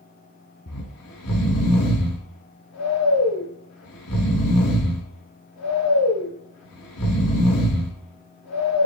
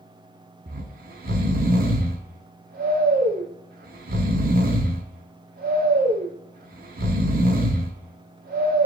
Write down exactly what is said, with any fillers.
(no speech)